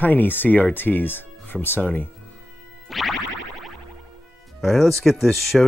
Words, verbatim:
Tiny C R Ts from Sony. All right, let's get this show